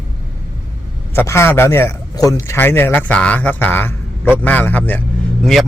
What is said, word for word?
สภาพแล้วเนี่ยคนใช้เนี่ยรักษารักษารถมากนะครับเนี่ยเงียบ